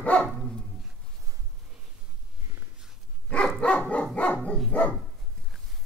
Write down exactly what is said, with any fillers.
(no speech)